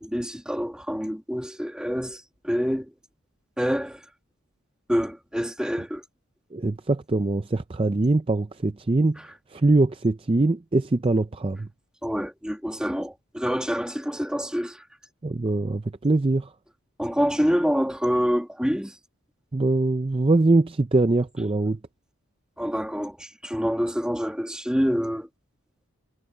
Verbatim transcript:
B citalopram, du coup, c'est S P F E. S P F E. Exactement. Sertraline, paroxétine, fluoxétine et citalopram. Ouais, du coup, c'est bon. Je les retiens. Merci pour cette astuce. Euh, ben, avec plaisir. On continue dans notre euh, quiz. Ben, vas-y, une petite dernière pour la route. Oh, d'accord, tu, tu me donnes deux secondes, je réfléchis. euh.